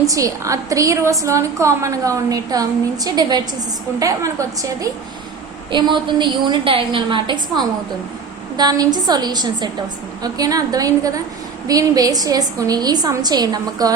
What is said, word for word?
నుంచి ఆ త్రీ రోస్లోని కామన్గా ఉండే టర్మ్ నుంచి డివైడ్ చేసేసుకుంటే మనకు వచ్చేది ఏమవుతుంది, యూనిట్ డయాగ్నల్ మ్యాట్రిక్స్ ఫామ్ అవుతుంది. దాని నుంచి సొల్యూషన్ సెట్ వస్తుంది. ఓకేనా, అర్థమైంది కదా. దీన్ని బేస్ చేసుకుని ఈ సమ్ చేయండి అమ్మ.